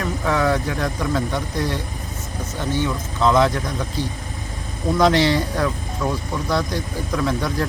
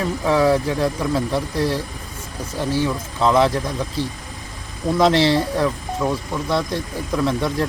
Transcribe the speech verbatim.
ਜਿਹੜਾ ਧਰਮਿੰਦਰ ਤੇ ਸਨੀ ਉਰਫ ਕਾਲਾ ਜਿਹੜਾ ਲੱਕੀ ਉਹਨਾਂ ਨੇ ਫਿਰੋਜ਼ਪੁਰ ਦਾ ਤੇ ਧਰਮਿੰਦਰ